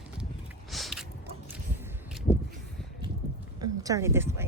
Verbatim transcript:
Turn it this way.